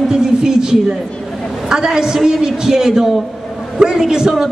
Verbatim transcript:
difficile. Adesso io vi chiedo, quelli che sono